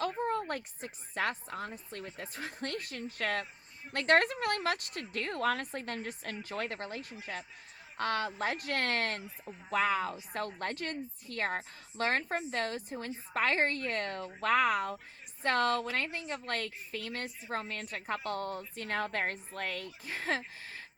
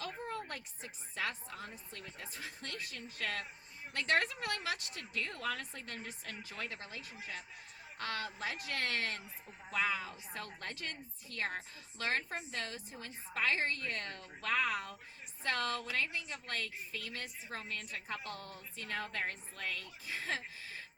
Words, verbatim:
overall, like, success, honestly, with this relationship, like, there isn't really much to do, honestly, than just enjoy the relationship. Uh, legends. Wow. So legends here. Learn from those who inspire you. Wow. So when I think of, like, famous romantic couples, you know, there's, like,